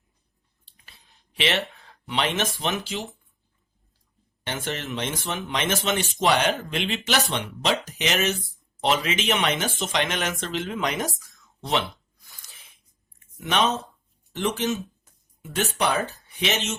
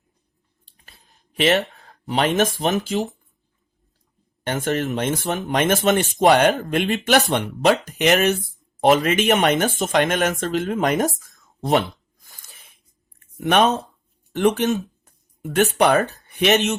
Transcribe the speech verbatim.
Here minus one cube, answer is minus one. Minus one square will be plus one, but here is already a minus, so final answer will be minus one. Now look in this part. Here you